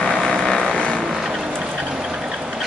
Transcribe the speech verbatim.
(no speech)